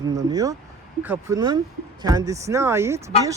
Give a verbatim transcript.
aydınlanıyor. Kapının kendisine ait bir